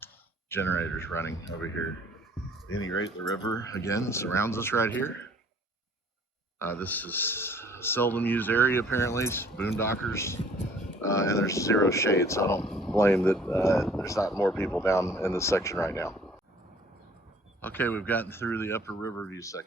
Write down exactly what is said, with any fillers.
generators running over here. At any rate, the river again surrounds us right here. Uh, this is a seldom used area apparently, boondockers, uh, and there's zero shade, so I don't blame that uh, there's not more people down in this section right now. Okay, we've gotten through the upper Riverview section.